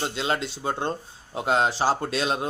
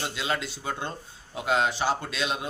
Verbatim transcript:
జిల్లా డిస్ట్రిబ్యూటర్, ఒక shop dealer,